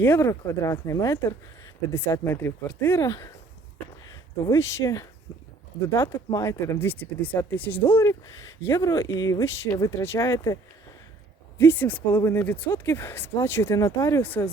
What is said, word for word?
євро, квадратний метр, п'ятдесят метрів квартира, то вище додаток маєте там двісті п'ятдесят тисяч доларів, євро, і ви ще витрачаєте вісім з половиною відсотків, сплачуєте нотаріусу